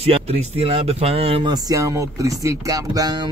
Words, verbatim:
Siamo tristi la Befana, siamo tristi il Capodanno.